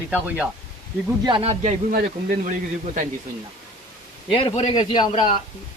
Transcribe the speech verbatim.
ইয়া ইগু গিয়ে আনাত গিয়া ইগুর মাঝে কমপ্লেন বলে গেছি কোথায় দিছুন না। এরপরে গেছি আমরা